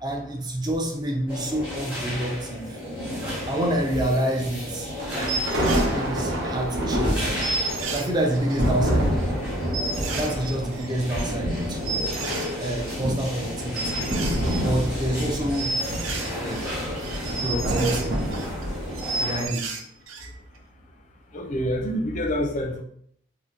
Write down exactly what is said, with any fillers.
and it just made me so unproductive. And when I realized it, things had to change. So I feel that's the biggest downside. That is just the biggest downside to uh, constant productivity. But there's also uh, productivity behind it. Okay, I think the biggest downside